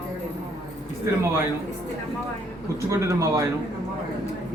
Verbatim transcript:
ఇస్తిరమ్మ వాయనం పుచ్చుకొండదమ్మ వాయనం